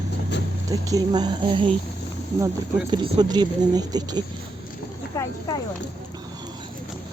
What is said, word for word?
Такий гей, подрібнений такий. Тікай, тікай, Оль.